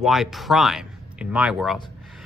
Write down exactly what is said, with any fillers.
y prime in my world.